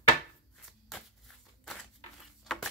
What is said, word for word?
(no speech)